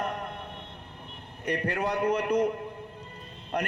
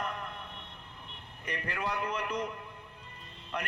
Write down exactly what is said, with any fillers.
એ ફેરવાતું હતું